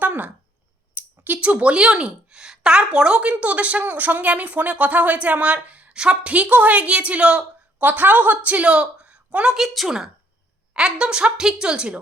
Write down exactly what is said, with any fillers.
করতাম না, কিচ্ছু বলিও নি। তারপরেও কিন্তু ওদের সঙ্গে আমি ফোনে কথা হয়েছে, আমার সব ঠিকও হয়ে গিয়েছিল, কথাও হচ্ছিল, কোনো কিচ্ছু না, একদম সব ঠিক চলছিল।